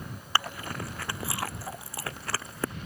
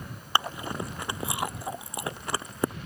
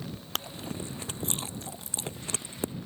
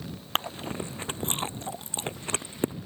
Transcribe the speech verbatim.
(no speech)